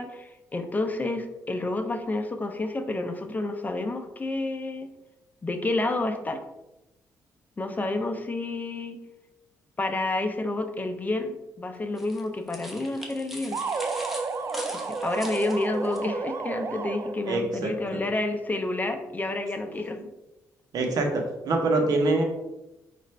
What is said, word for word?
entonces el robot va a generar su conciencia, pero nosotros no sabemos qué, de qué lado va a estar. No sabemos si para ese robot el bien va a ser lo mismo que para mí va a ser el bien. Ahora me dio miedo, como que antes te dije que me gustaría que hablara el celular y ahora ya no quiero. Exacto. No, pero tiene,